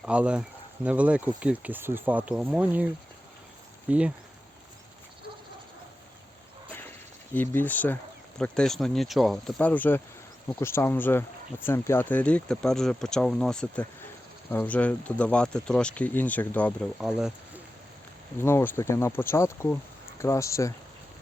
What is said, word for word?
але невелику кількість сульфату амонію і, і більше практично нічого. Тепер вже ну, кущам вже оцим п'ятий рік, тепер вже почав вносити, вже додавати трошки інших добрив, але знову ж таки на початку краще